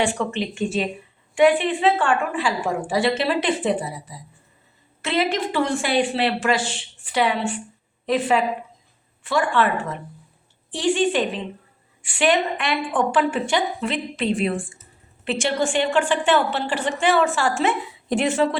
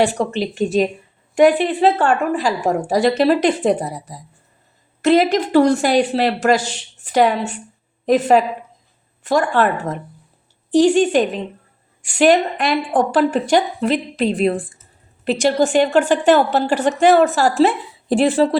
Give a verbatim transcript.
इसको क्लिक कीजिए तो ऐसे इसमें कार्टून हेल्पर होता है जो कि हमें टिप्स देता रहता है। क्रिएटिव टूल्स हैं इसमें, brush, stamps, effect for art work, easy saving, save and open picture with previews, picture को सेव कर सकते हैं, ओपन कर सकते हैं और साथ में यदि उसमें कुछ